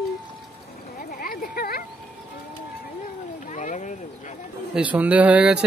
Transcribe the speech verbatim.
এই সন্ধে হয়ে গেছে।